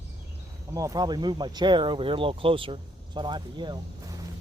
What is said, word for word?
I'm gonna probably move my chair over here a little closer so I don't have to yell.